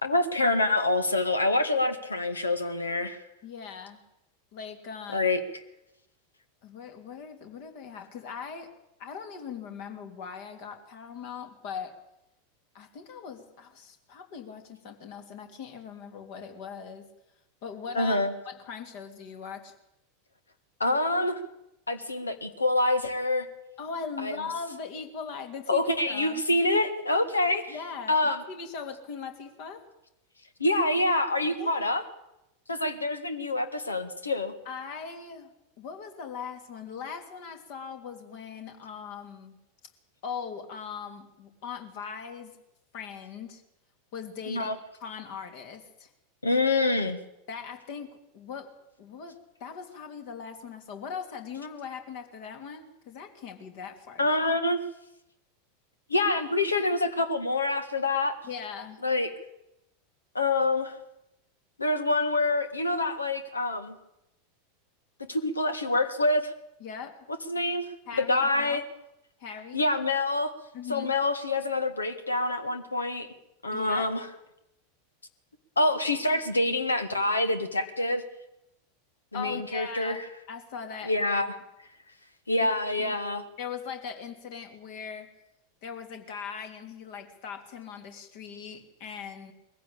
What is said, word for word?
I love Paramount also. I watch a lot of crime shows on there. Yeah. Like um Like, what what are the, what do they have? Because I I don't even remember why I got Paramount, but I think I was I was probably watching something else and I can't even remember what it was. But what um uh, what crime shows do you watch? um, I've seen The Equalizer. Oh, I I've love the Equalizer, the T V Okay, you've show. seen it? Okay. Yeah, the Um, T V show with Queen Latifah. yeah, yeah. Are you caught up? Because like there's been new episodes too. I what was the last one? The last one I saw was when um oh um Aunt Vi's friend was dating No. a con artist. Mm. That I think what what was that was probably the last one I saw. What else? Do you remember what happened after that one? Because that can't be that far back. Um, yeah, I'm pretty sure there was a couple more after that. Yeah. Like, um, there was one where you know that like um the two people that she works with. Yep. What's his name? The Harry and Mel. guy. Harry. Yeah, Mel. So Mm-hmm. Mel, she has another breakdown at one point. Yep. Um, oh, she starts dating that guy, the detective, the Oh main yeah, character. I saw that. Yeah, And yeah, yeah. there was like an incident where there was a guy and he like stopped him on the street and